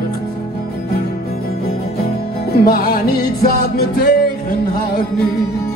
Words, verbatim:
Maar niets dat me tegenhoudt nu.